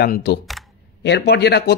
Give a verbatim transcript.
সিদ্ধান্ত। এরপর যেটা